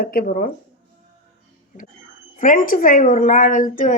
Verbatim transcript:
வைக்க போகிறோம். French fry ஒரு நாலு எழுத்து